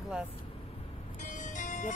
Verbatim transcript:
Класс.